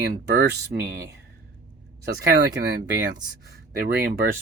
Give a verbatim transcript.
reimburse me. So it's kind of like an advance. They reimburse